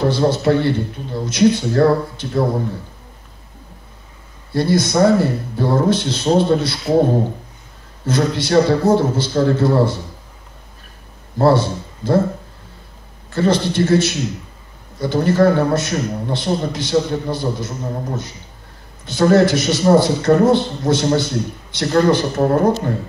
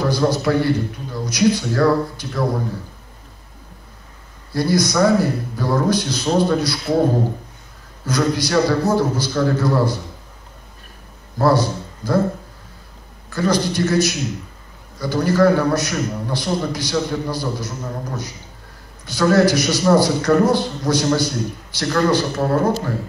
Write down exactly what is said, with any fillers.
кто из вас поедет туда учиться, я тебя увольняю. И они сами в Беларуси создали школу. Уже в пятидесятые годы выпускали БелАЗы, МАЗы, да? Колесные тягачи. Это уникальная машина. Она создана пятьдесят лет назад, даже, наверное, больше. Представляете, шестнадцать колес, восемь осей, все колеса поворотные,